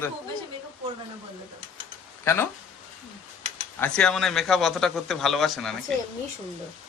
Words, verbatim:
কেন? আসিয়া মানে মেকআপ অতটা করতে ভালোবাসে না নাকি? এমনি সুন্দর।